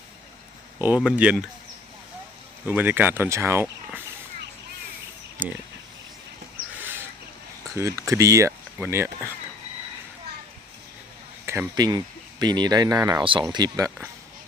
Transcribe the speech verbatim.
โอ้มันเย็นดูบรรยากาศตอนเช้าเนี่ยคือคือดีอ่ะวันนี้แคมปิ้งปีนี้ได้หน้าหนาวสองทริปแล้ว